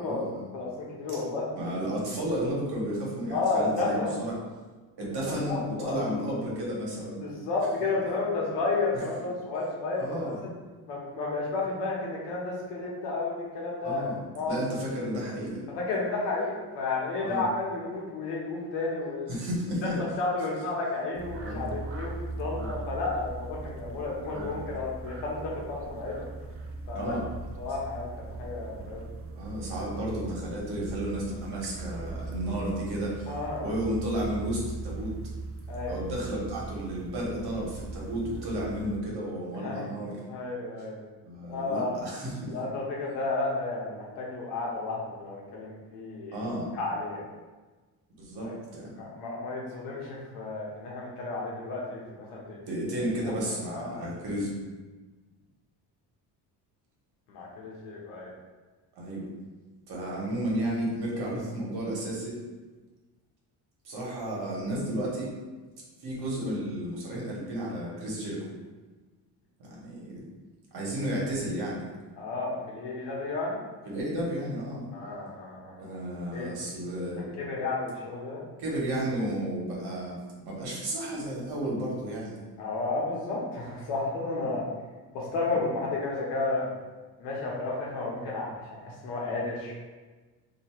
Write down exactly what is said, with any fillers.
خلاص كده والله. الاطفال اغلبهم كانوا بيخافوا من اه عفاريت زي الدفن. بصراحه. الدفن بالظبط وطالع من اه القبر كده مثلا. بالظبط كده، انت فاهم، انت صغير مثلا، صغير صغير كده اه مثلا، ما ما بيبقاش بقى في دماغك ان الكلام ده سكريبت او ان الكلام ده اه لا، انت اه. فاكر ان ده حقيقي. ففاكر ان ده حقيقي، فيعني ايه ده اه عمال يموت ويقوم تاني، والدخله بتاعته يرجع لك عينه ومش عارف ايه وضغطه، فلا الموضوع كان مرعب، كل يوم كانوا بيخلوا الدخله بتاعته مرعبه. فلا اه بصراحه يعني كانت حاجه مرعبه. اه ساعات برضه الدخلات يخلوا الناس تبقى ماسكه النار دي كده، اه ويقوم طلع من وسط التابوت، او ايوه الدخله بتاعته اللي البرق ضرب في التابوت وطلع منه كده وهو مولع ايوه نار. ايوه ايوه. لا آه لا. لا لا، ده الفكرة ده ده يعني محتاج له قعدة لوحده لو نتكلم فيه اه كعقلية. ما بالظبط يعني. ما ما ما يتصدمش في في إن إحنا بنتكلم عليه دلوقتي في مثلا دقيقتين دقيقتين كده بس مع مع مع كريزي. مع كريس جيريكو، أيوه. ايوه. فعموما يعني نرجع للموضوع الاساسي. بصراحه الناس دلوقتي في جزء من المصارعين قلبين على كريس جيريكو، يعني عايزينه يعتزل يعني اه في الاي دبليو يعني. في الاي دبليو يعني اه. اه اه اه. آه، ليه؟ اصل عشان كبر يعني والشغل ده. كبر يعني وبقى ما بقاش في صحة زي الأول برضه يعني. اه بالظبط. صح، انا بستغرب لما حد يتكلم زي كده. ماشي، هو في الاول وفي الاخر هو ممكن ع- عشان حاسس ان هو قادر